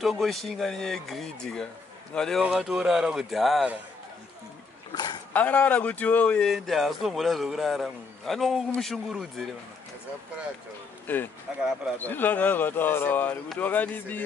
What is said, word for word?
Tongo shinga ni greedy. Ngale wakatorara kudhara. Arara kuti wewe ende asombola zokurara. Anokumshungurudzire bana. Eh. Akaparato. Zvizvanga zvataura wari kuti wakanibi